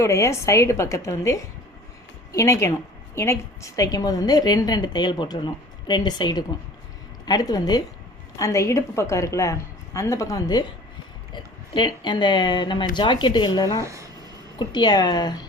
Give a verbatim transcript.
உடைய சைடு பக்கத்தை வந்து இணைக்கணும். இணைச்சி தைக்கும்போது வந்து ரெண்டு ரெண்டு தையல் போட்டுடணும் ரெண்டு சைடுக்கும். அடுத்து வந்து அந்த இடுப்பு பக்கம் இருக்குல்ல, அந்த பக்கம் வந்து ரெ அந்த நம்ம ஜாக்கெட்டுகள்லாம் குட்டியாக